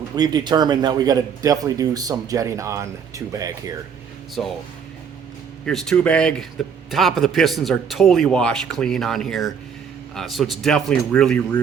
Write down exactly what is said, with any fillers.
we've determined that we got to definitely do some jetting on two bag here. So here's two bag. The top of the pistons are totally washed clean on here. Uh, so it's definitely really, really